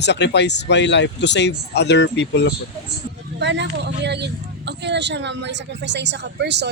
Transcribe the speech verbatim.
sacrifice my life to save other people na po. Paano ako, okay lang, okay lang siya nga mag-sacrifice sa isa ka person